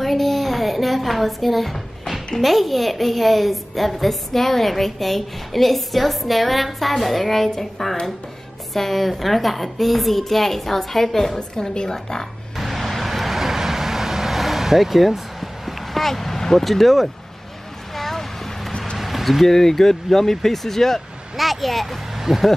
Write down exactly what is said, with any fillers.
I didn't know if I was gonna make it because of the snow and everything. And it's still snowing outside, but the roads are fine. So, and I got a busy day, so I was hoping it was gonna be like that. Hey, kids. Hey. What you doing? Snow. Did you get any good, yummy pieces yet? Not yet.